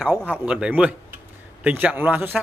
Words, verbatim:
sáu, họng gần bảy mươi. Tình trạng loa xuất sắc.